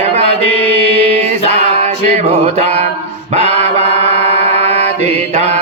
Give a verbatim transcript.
साक्षीभूता भावातीता